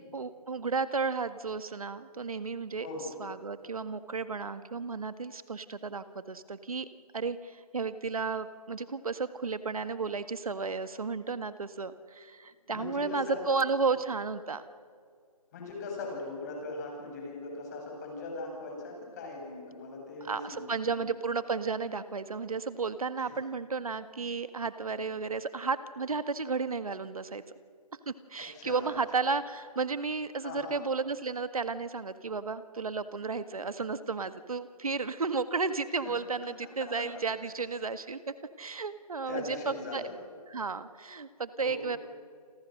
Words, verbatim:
उ उघडा तळहात जो असतो ना, तो नेहमी म्हणजे हो, हो. स्वागत किंवा मोकळेपणा किंवा मनातील स्पष्टता दाखवत असतो, की अरे, या व्यक्तीला म्हणजे खूप असं खुलेपणाने बोलायची सवय आहे, असं म्हणतो ना तसं. म्हणजे त्यामुळे माझा कसं? तो अनुभव छान होता. म्हणजे कसा बरं उघडा तळहात म्हणजे नेमकं कसा असा पंजा दाखवायचा का काय नेमकं? मला ते आ, असं समजलं पंजा नाही. म्हणजे पूर्ण पंजा नाही दाखवायचा. म्हणजे असं बोलताना आपण म्हणतो ना, की हातवारे वगैरे असं हात म्हणजे हाताची घडी नाही घालून बसायचं. अच्छा, किंवा मग अच्छा. हाताला म्हणजे मी असं हां, जर काही हां. बोलत असले ना, तर त्याला नाही सांगत, की "बाबा तुला लपून राहायचंय." असं नसतं माझं. "तू फिर मोकळं जिथे बोलताना जिथे जाईल, ज्या दिशेने जाशील." अ, त्या म्हणजे दिशेने फक्त जातो. हां, फक्त हो, एक हो.